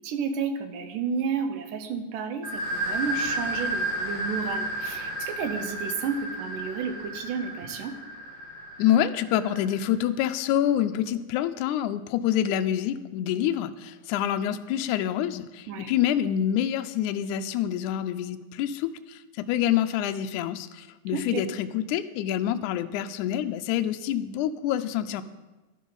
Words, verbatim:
Petits détails comme la lumière ou la façon de parler, ça peut vraiment changer le, le moral. Est-ce que tu as des idées simples pour améliorer le quotidien des patients? Ouais, tu peux apporter des photos perso ou une petite plante, hein, ou proposer de la musique ou des livres. Ça rend l'ambiance plus chaleureuse. Et Ouais. puis même une meilleure signalisation ou des horaires de visite plus souples, ça peut également faire la différence. Le fait Ok. d'être écouté également par le personnel, bah, ça aide aussi beaucoup à se sentir